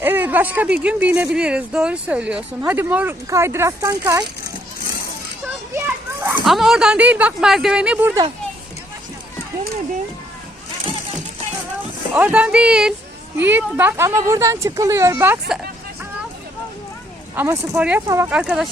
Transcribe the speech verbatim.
Evet, başka bir gün binebiliriz. Doğru söylüyorsun. Hadi mor kaydıraktan kay. Ama oradan değil, bak merdiveni burada. Görmedin? Oradan değil. Yiğit bak, ama buradan çıkılıyor. Bak. Ama spor yapma bak arkadaş.